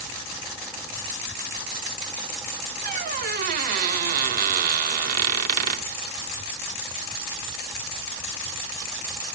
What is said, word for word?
(no speech)